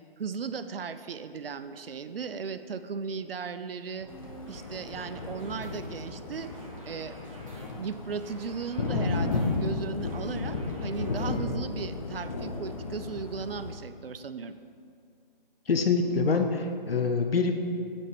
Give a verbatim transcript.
hızlı da terfi edilen bir şeydi. Evet, takım liderleri işte yani onlar da gençti. E, yıpratıcılığını da herhalde göz önüne alarak hani daha hızlı bir terfi politikası uygulanan bir sektör sanıyorum. Kesinlikle ben e, bir